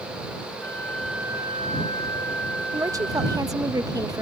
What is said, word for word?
The merchant felt handsomely repaid for